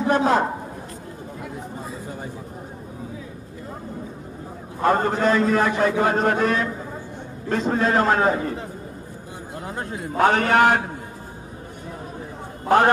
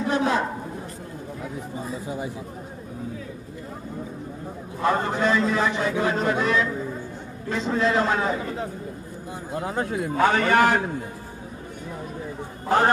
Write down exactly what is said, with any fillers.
Bismillahirrahmanirrahim.